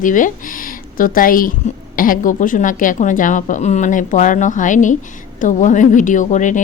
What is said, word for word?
দিবে। তো তাই হ্যাঁ গোপোষণাকে এখনও জামা মানে পরানো হয়নি, তবু আমি ভিডিও করে